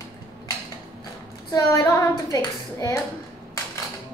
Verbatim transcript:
So I don't have to fix it.